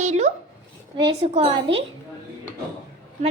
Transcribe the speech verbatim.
నీళ్ళు వేసుకోవాలి.